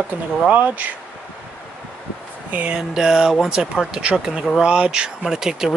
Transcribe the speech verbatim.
in the garage, and uh, once I park the truck in the garage, I'm going to take the